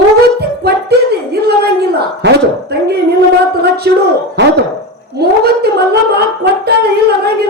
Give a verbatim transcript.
ಮೂವತ್ತಿ ಕೊಟ್ಟಿದೆ ಇಲ್ಲ ನಂಗಿಲ್ಲ. ಹೌದು ತಂಗಿ ನಿನ್ನ ಮಾತು ಲಕ್ಷಡು. ಹೌದು ಮೂವತ್ತಿ ಮಲ್ಲಮ್ಮ ಕೊಟ್ಟಾಳೆ ಇಲ್ಲ ನಂಗಿಲ್ಲ.